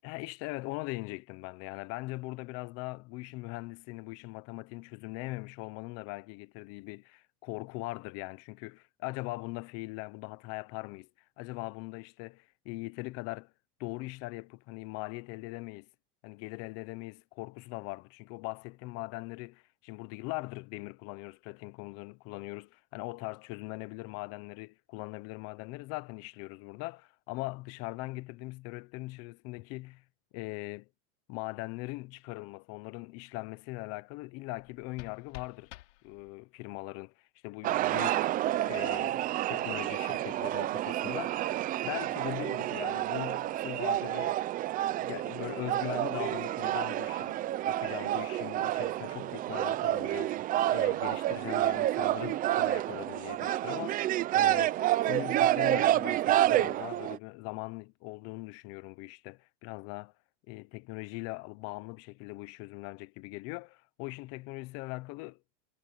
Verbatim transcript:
Ha işte evet, ona değinecektim ben de. Yani bence burada biraz daha bu işin mühendisliğini, bu işin matematiğini çözümleyememiş olmanın da belki getirdiği bir korku vardır yani. Çünkü acaba bunda failler, bunda hata yapar mıyız? Acaba bunda işte e, yeteri kadar doğru işler yapıp hani maliyet elde edemeyiz. Hani gelir elde edemeyiz korkusu da vardı. Çünkü o bahsettiğim madenleri, şimdi burada yıllardır demir kullanıyoruz, platin kullan- kullanıyoruz. Hani o tarz çözümlenebilir madenleri, kullanılabilir madenleri zaten işliyoruz burada. Ama dışarıdan getirdiğimiz steroidlerin içerisindeki e, madenlerin çıkarılması, onların işlenmesiyle alakalı illaki bir ön yargı vardır e, firmaların, işte bu büyük e, teknoloji şirketlerinin kafasında. Belki dediğim gibi yani bu şey bahsediyor. Yani böyle özgüvenli davranıp ben bu işi yapacağım, bu işin içerisinde çok büyük para kazanacağım, e, geliştireceğim insanların para kazanabileceği bir iştir ama e, senin dediğin gibi biraz daha böyle bir zaman olduğunu düşünüyorum bu işte. Biraz daha e, teknolojiyle bağımlı bir şekilde bu iş çözümlenecek gibi geliyor. O işin teknolojisiyle alakalı